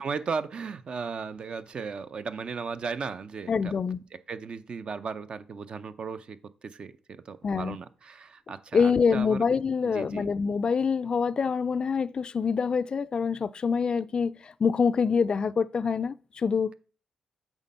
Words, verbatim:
সময় তো আর আ দেখা যাচ্ছে ওইটা মেনে নেওয়া যায় না যে একটা, একদম। একটা জিনিস দিয়ে বারবার তাদেরকে বোঝানোর পরেও সে করতেছে। সেটা তো হ্যাঁ। ভালো না। আচ্ছা এই আরেকটা আমার মোবাইল জি, জি। মানে মোবাইল হওয়াতে আমার মনে হয় একটু সুবিধা হয়েছে। কারণ সবসময় আরকি মুখোমুখি গিয়ে দেখা করতে হয় না। শুধু